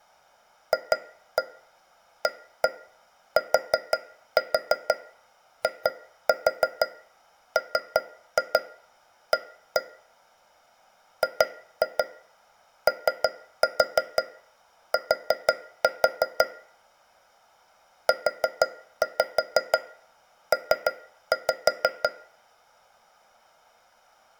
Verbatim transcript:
(no speech)